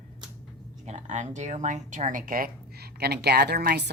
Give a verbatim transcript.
I'm gonna undo my tourniquet. I'm gonna gather my